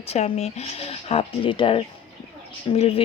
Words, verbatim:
হচ্ছে আমি half litre milk